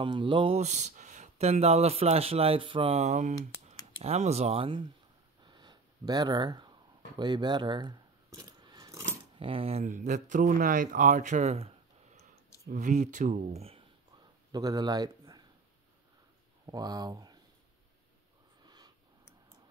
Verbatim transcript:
Um, Lowe's, ten dollar flashlight from Amazon. Better, way better. And the True Night Archer V two. Look at the light. Wow.